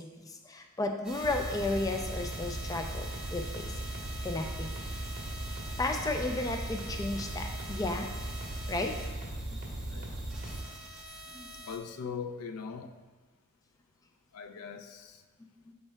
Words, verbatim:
cities, but rural areas are still struggling with basic connectivity. Faster internet could change that. Yeah, right? Also, you know, I guess